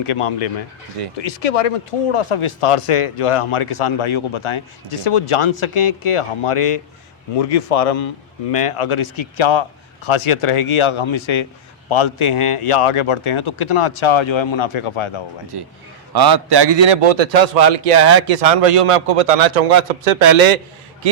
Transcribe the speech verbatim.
के मामले में जी। तो इसके बारे में थोड़ा सा विस्तार से जो है हमारे किसान भाइयों को बताएं, जिससे वो जान सकें कि हमारे मुर्गी फार्म में अगर इसकी क्या खासियत रहेगी, या हम इसे पालते हैं या आगे बढ़ते हैं तो कितना अच्छा जो है मुनाफे का फ़ायदा होगा। जी हाँ, त्यागी जी ने बहुत अच्छा सवाल किया है। किसान भाइयों मैं आपको बताना चाहूँगा सबसे पहले